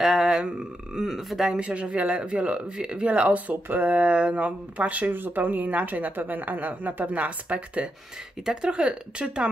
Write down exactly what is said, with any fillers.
Wydaje mi się, że wiele, wiele, wiele osób no, patrzy już zupełnie inaczej na, pewien, na, na pewne aspekty. I tak trochę czytam